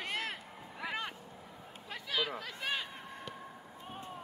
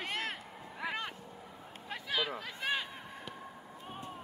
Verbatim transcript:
Put on.